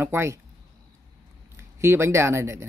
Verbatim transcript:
nó quay. Khi bánh đè này